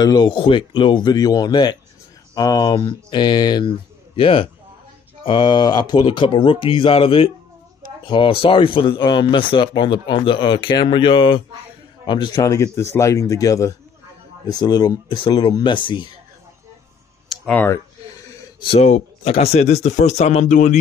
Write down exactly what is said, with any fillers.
a little quick little video on that. Um, and yeah, uh, I pulled a couple rookies out of it. Uh, sorry for the uh, mess up on the on the uh, camera, y'all. I'm just trying to get this lighting together. It's a little it's a little messy. All right. So, like I said, this is the first time I'm doing these.